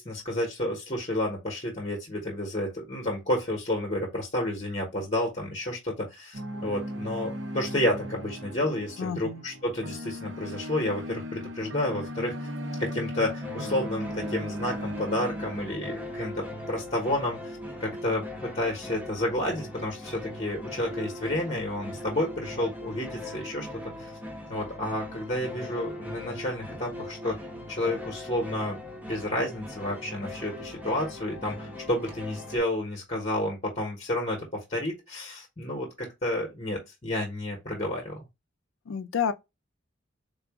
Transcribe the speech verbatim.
Естественно, сказать, что: "Слушай, ладно, пошли, там, я тебе тогда за это, ну, там, кофе, условно говоря, проставлю, извини, опоздал", там, еще что-то. Вот, но то, что я так обычно делаю, если вдруг Ага. что-то действительно произошло, я, во-первых, предупреждаю, во-вторых, каким-то условным таким знаком, подарком или каким-то простовоном как-то пытаешься это загладить, потому что все-таки у человека есть время, и он с тобой пришел увидеться, еще что-то. Вот, а когда я вижу на начальных этапах, что человеку условно без разницы вообще на всю эту ситуацию, и там, что бы ты ни сделал, ни сказал, он потом все равно это повторит, ну вот как-то нет, я не проговаривал. Да.